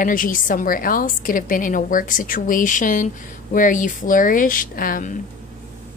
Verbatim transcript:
energy somewhere else. Could have been in a work situation where you flourished. Um,